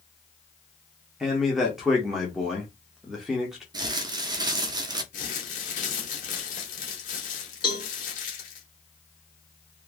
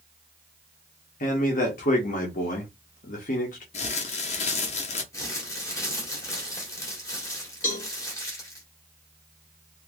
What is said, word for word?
Hand me that twig, my boy. The phoenix...